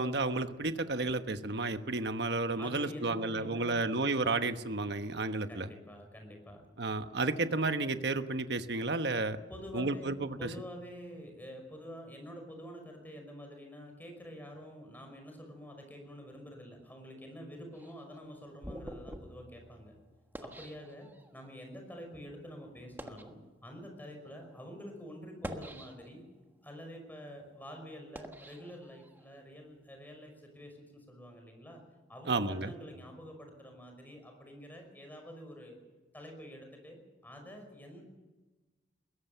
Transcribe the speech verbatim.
வந்து அவங்களுக்கு பிடித்த கதைகள பேசணுமா? எப்படி நம்மளோட முதல்ல சொல்லுவாங்கல்ல, உங்கள நோ யுவர் ஆடியன்ஸ்ம்பாங்க ஆங்கிலத்தில. கண்டிப்பா, கண்டிப்பா. ஆ அதுக்கேத்த மாரி நீங்க தேர்வு பண்ணி பேசுவீங்களா? இல்ல பொதுவாவே உங்களுக்கு விருப்பப்பட்ட விஷயம் பொதுவாவே அ பொதுவா என்னோட பொதுவான கருத்து எந்த மாதிரின்னா, கேட்கிற யாரும் நாம என்ன சொல்றோமோ, அத கேட்கணும்னு விரும்புறதில்ல. அவங்களுக்கு என்ன விருப்பமோ, அத நம்ம சொல்றோமாங்கிறத தான் பொதுவா கேட்பாங்க. அப்படியாக நம்ம எந்த தலைப்பு எடுத்து நம்ம பேசினாலும், அந்த தலைப்புல அவங்களுக்கு ஒன்றி போகிற மாதிரி, அல்லது இப்ப வாழ்வியல்ல, ரெகுலர் லைஃப்ல, ரியல் ரியல் லைஃப் சிட்யூவேஷன்ஸ்ன்னு சொல்லுவாங்க இல்லைங்களா? அவங்க ஆமாங்க. தருணங்கள ஞாபகப்படுத்துற மாதிரி அப்படிங்கிற ஏதாவது ஒரு தலைப்பை எடுத்துட்டு, அத எந்